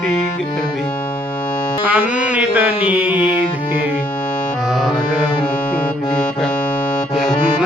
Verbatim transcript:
గదే అన్నిట నీదే భారము